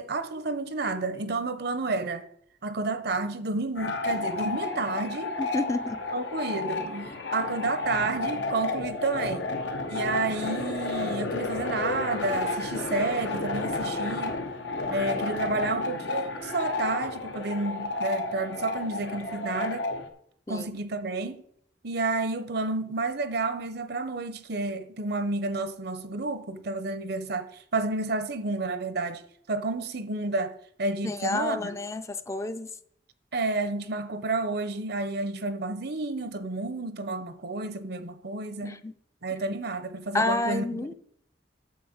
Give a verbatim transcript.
absolutamente nada. Então, meu plano era acordar tarde, dormir muito, quer dizer, dormir tarde, concluído. Acordar tarde, concluído também. E aí, eu queria fazer nada, assistir série, também assistir. É, queria trabalhar um pouquinho só à tarde, para poder, né, pra- só para não dizer que eu não fiz nada. Sim. Consegui também. E aí, o plano mais legal mesmo é pra noite, que é, tem uma amiga nossa do nosso grupo que tá fazendo aniversário, faz aniversário segunda, na verdade. Só que como segunda é dia de Tem aula, semana, né? Essas coisas. é, a gente marcou pra hoje. Aí a gente vai no barzinho, todo mundo, tomar alguma coisa, comer alguma coisa. Aí eu tô animada pra fazer alguma Ai, coisa.